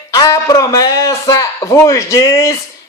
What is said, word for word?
a promessa vos diz